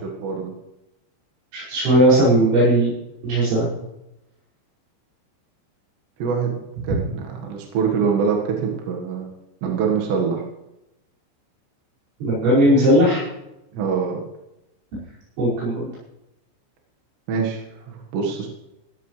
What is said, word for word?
شو انا مثلا من بالي مثلا في واحد كان على سبورك اللي هو بلعب كاتب آه، نجار مسلح. نجار مسلح. اه ممكن برضه. ماشي. بص